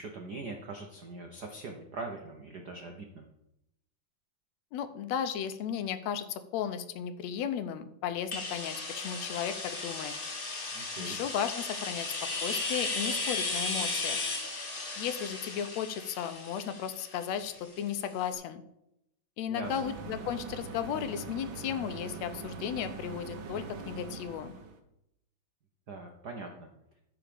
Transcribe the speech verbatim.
чье-то мнение кажется мне совсем неправильным или даже обидным. Ну, даже если мнение кажется полностью неприемлемым, полезно понять, почему человек так думает. Окей. Еще важно сохранять спокойствие и не спорить на эмоциях. Если же тебе хочется, можно просто сказать, что ты не согласен. И иногда Ясно. лучше закончить разговор или сменить тему, если обсуждение приводит только к негативу. Так, понятно.